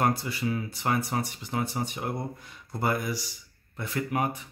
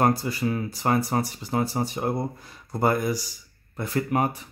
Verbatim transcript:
zwischen zweiundzwanzig bis neunundzwanzig Euro, wobei es bei Fitmart